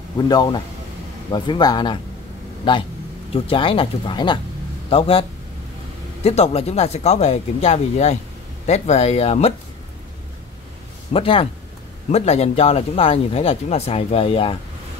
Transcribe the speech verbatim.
Windows này và phím và nè, đây chuột trái nè, chuột phải nè, tốt hết. Tiếp tục là chúng ta sẽ có về kiểm tra về gì đây, test về uh, mic mic ha. Mic là dành cho là chúng ta nhìn thấy là chúng ta xài về uh,